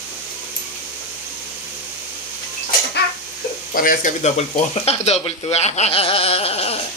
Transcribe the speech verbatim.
Parehas kami double four. Double two.